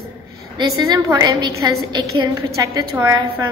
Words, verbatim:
This is important because it can protect the Torah from